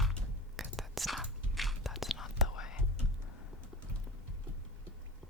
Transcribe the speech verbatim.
Good, that's not that's not the way.